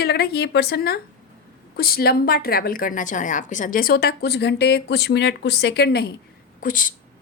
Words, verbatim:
लग रहा है कि ये पर्सन ना कुछ लंबा ट्रैवल करना चाह रहे हैं आपके साथ। जैसे होता है कुछ घंटे, कुछ मिनट, कुछ सेकंड नहीं, कुछ